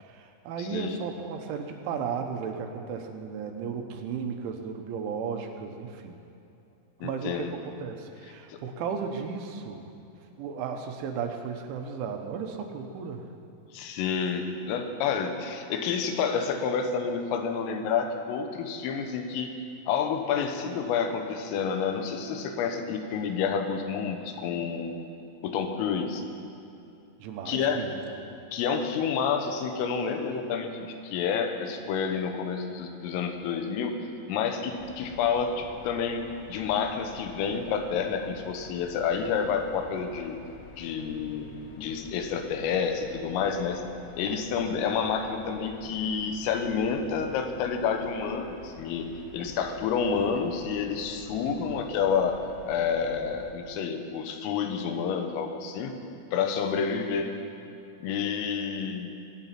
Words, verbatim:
Aí são uma série de paradas aí que acontecem, né? Neuroquímicas, neurobiológicas, enfim. Mas Entendo. o que, é que acontece? Por causa disso, a sociedade foi escravizada. Olha só que loucura. Sim, olha, é que isso, essa conversa está me fazendo lembrar de outros filmes em que algo parecido vai acontecendo, né? Não sei se você conhece aquele filme Guerra dos Mundos com o Tom Cruise. Demais. Que é, que é um filmaço, assim, que eu não lembro exatamente de que época, se foi ali no começo dos, dos anos dois mil, mas que, que fala tipo, também de máquinas que vêm para a Terra, né, como se fosse, essa, aí já vai para uma coisa de, de, de extraterrestre e tudo mais, mas eles também, é uma máquina também que se alimenta da vitalidade humana, assim, eles capturam humanos e eles sugam aquela, é, não sei, os fluidos humanos, algo assim, para sobreviver. E